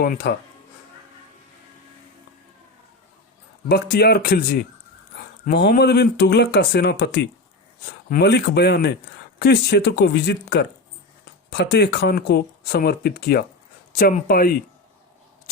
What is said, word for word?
कौन था? बख्तियार खिलजी। मोहम्मद बिन तुगलक का सेनापति मलिक बया ने किस क्षेत्र को विजित कर फतेह खान को समर्पित किया? चंपाई।